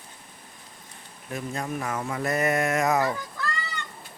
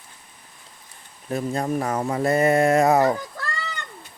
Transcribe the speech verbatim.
เริ่มยามหนาวมาแล้ว